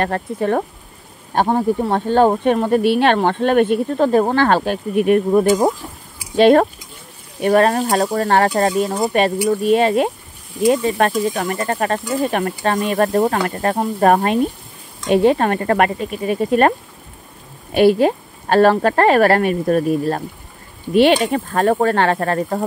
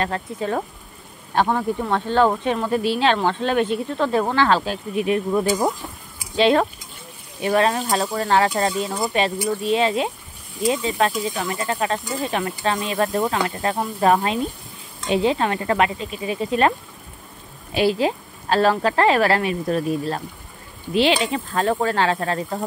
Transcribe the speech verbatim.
দেখাচ্ছি। চলো, এখনও কিছু মশলা অবশ্যই এর মধ্যে দিইনি, আর মশলা বেশি কিছু তো দেবো না, হালকা একটু জিরের গুঁড়ো দেবো। যাই হোক, এবার আমি ভালো করে নাড়াচাড়া দিয়ে নেবো পেঁয়াজগুলো দিয়ে আগে, দিয়ে বাকি যে টমেটোটা কাটা ছিল সেই টমেটোটা আমি এবার দেবো। টমেটোটা এখন দেওয়া হয়নি, এই যে টমেটোটা বাটিতে কেটে রেখেছিলাম, এই যে, আর লঙ্কাটা এবার আমি এর ভিতরে দিয়ে দিলাম। দিয়ে এটাকে ভালো করে নাড়াচাড়া দিতে হবে।